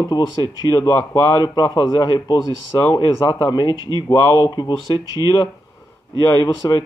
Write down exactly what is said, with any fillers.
quanto você tira do aquário para fazer a reposição exatamente igual ao que você tira. E aí você vai